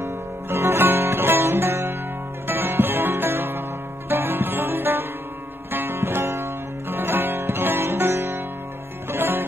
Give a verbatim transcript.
(no speech)